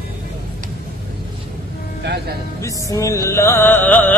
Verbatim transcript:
बिस्मिल्लाह।